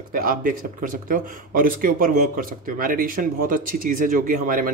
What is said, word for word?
आप भी एक्सेप्ट कर सकते हो और उसके ऊपर वर्क कर सकते हो। मेडिटेशन बहुत अच्छी चीज़ है जो कि हमारे मन